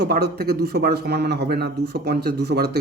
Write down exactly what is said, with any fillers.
বারো থেকে দুশো বারো সমান মানে হবে না, দুশো পঞ্চাশ দুশো বারো থেকে